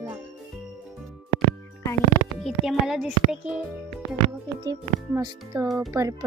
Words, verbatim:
आणि इथे मला दिसते की किती मस्त पर्पल